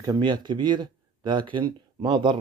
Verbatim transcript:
كميات كبيرة لكن ما ضر